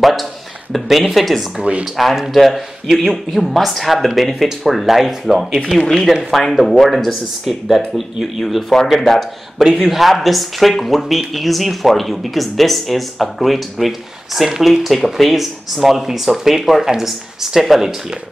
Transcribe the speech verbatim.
But the benefit is great, and uh, you, you, you must have the benefit for lifelong. If you read and find the word and just skip, that will you, you will forget that. But if you have this trick, would be easy for you, because this is a great, great. Simply take a page, small piece of paper, and just staple it here.